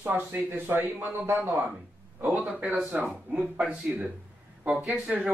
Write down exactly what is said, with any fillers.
só aceita isso aí, mas não dá nome. A outra operação, muito parecida. Qualquer que seja